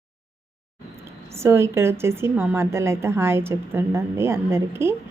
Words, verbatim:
So ఇక్కడ వచ్చేసి మా మరదలు అయితే హాయ్ చెప్తుండండి అందరికీ.